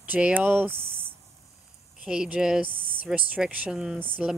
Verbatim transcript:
jails, cages, restrictions, limitations.